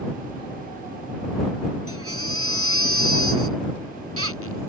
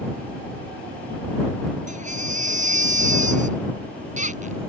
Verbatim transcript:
(no speech)